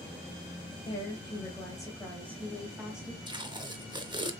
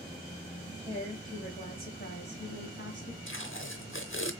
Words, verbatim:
Here, he replied, surprised. He would be fasting.